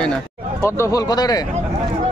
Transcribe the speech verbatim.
না পদ্ম ফুল কত রে?